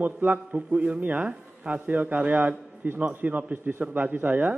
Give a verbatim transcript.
Mutlak buku ilmiah hasil karya sinopsis disertasi saya.